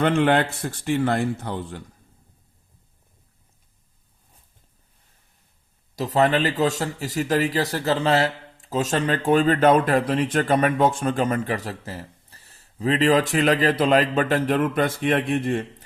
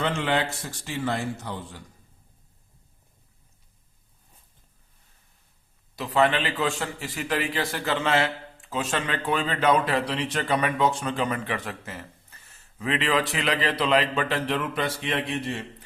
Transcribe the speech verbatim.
seven lakh sixty-nine thousand. तो finally question इसी तरीके से करना है। क्वेश्चन में कोई भी डाउट है तो नीचे कमेंट बॉक्स में कमेंट कर सकते हैं। वीडियो अच्छी लगे तो लाइक बटन जरूर प्रेस किया कीजिए